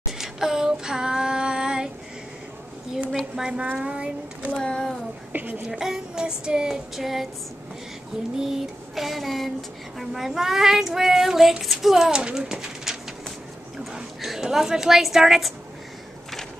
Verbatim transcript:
Oh, pie, you make my mind blow with your endless digits. You need an end, or my mind will explode. I lost my place, darn it!